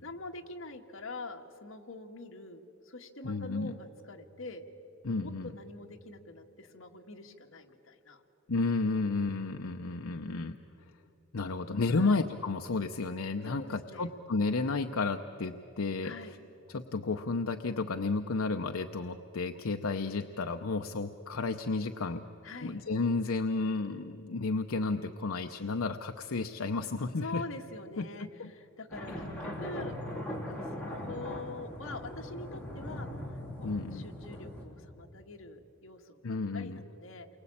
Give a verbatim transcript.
なんもできないからスマホを見る、そしてまた脳うんうん。が疲れて、うんうもっとん。何もできなくなってスマホ見るしかないみたいな。うんうんうんうんうんうんうんうん。なるほど。寝る前とはい。かもそうですよね。なそうんかちょっですね。と寝れないからって言って、はい。ちょっとごふんだけとか眠くなるまでと思って携帯いじったら、もうそっからいちにじかん、もうはい。全然眠気なんて来ないし、なんなら覚醒しちゃいますもんね。そうですよね。だから結局、なんかスマホは私にとっては、こう集うん。中力を妨げる要素うんうばっかりなん。ので